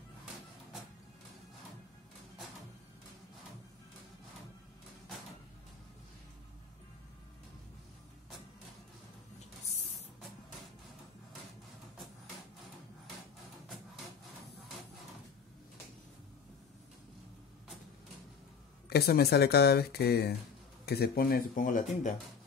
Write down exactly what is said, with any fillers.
Eso me sale cada vez que, que se pone, se pongo la tinta.